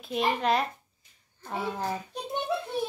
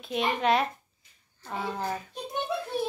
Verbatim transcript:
खेल रहा है और